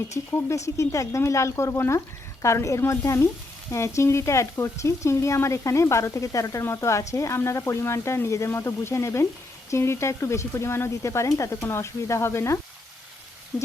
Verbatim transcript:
নিচ্ছি। খুব বেশি কিন্তু একদমই লাল করব না, কারণ এর মধ্যে আমি চিংড়িটা অ্যাড করছি। চিংড়ি আমার এখানে বারো থেকে তেরোটার মতো আছে, আপনারা পরিমাণটা নিজেদের মতো বুঝে নেবেন। চিংড়িটা একটু বেশি পরিমাণও দিতে পারেন, তাতে কোনো অসুবিধা হবে না।